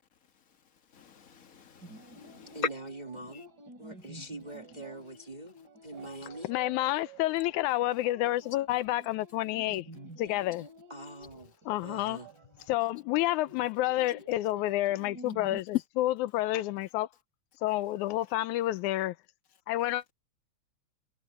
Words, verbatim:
And now your mom, where is she? Where there with you in Miami? My mom is still in Nicaragua because they were supposed to fly back on the twenty-eighth together. Oh. Uh huh. Wow. So we have a, my brother is over there. My two brothers, there's two older brothers and myself. So the whole family was there. I went